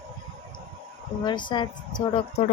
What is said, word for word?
વરસાદ થોડોક થોડોક